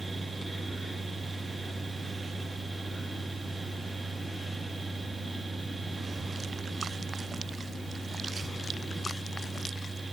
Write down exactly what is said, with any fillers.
(no speech)